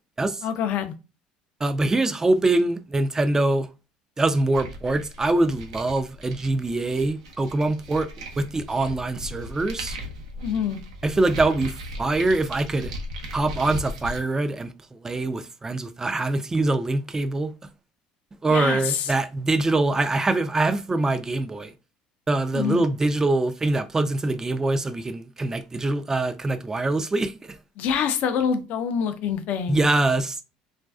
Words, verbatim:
Yes? I'll go ahead. Uh, but here's hoping Nintendo does more ports. I would love a G B A Pokemon port with the online servers. Mm-hmm. I feel like that would be fire if I could hop onto Fire Red and play with friends without having to use a link cable or yes. that digital. I, I have it. I have it for my Game Boy. The the mm-hmm. little digital thing that plugs into the Game Boy so we can connect digital uh connect wirelessly. Yes, that little dome looking thing. Yes.